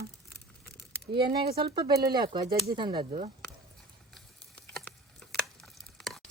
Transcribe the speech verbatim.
ಈ ಎಣ್ಣೆಗೆ ಸ್ವಲ್ಪ ಬೆಳ್ಳುಳ್ಳಿ ಹಾಕುವ, ಜಜ್ಜಿ ತಂದದ್ದು.